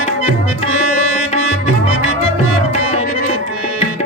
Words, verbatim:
(no speech)